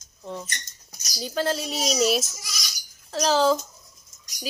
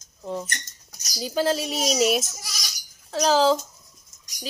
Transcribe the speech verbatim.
Oh. Hindi pa nalilinis. Hello?